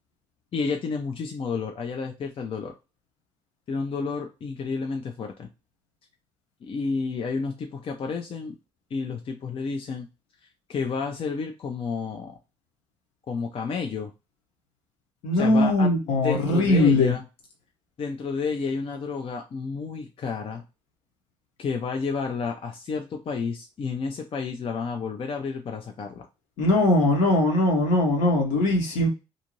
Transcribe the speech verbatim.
Y ella tiene muchísimo dolor, a ella le despierta el dolor. Tiene un dolor increíblemente fuerte. Y hay unos tipos que aparecen y los tipos le dicen que va a servir como, como camello. O sea, va a, No, dentro de horrible. ella, dentro de ella hay una droga muy cara que va a llevarla a cierto país y en ese país la van a volver a abrir para sacarla. No, no, no, no, no, durísimo.